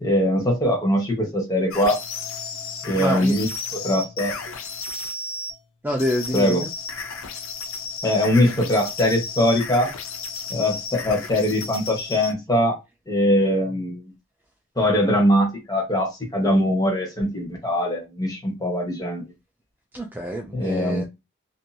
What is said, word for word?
Eh, non so se la conosci questa serie qua. Eh, ah, di mistico tratta. No, di, di Prego. È un misto tra serie storica, eh, serie di fantascienza, e storia drammatica, classica d'amore, sentimentale, unisce un po' vari generi. Ok. Eh,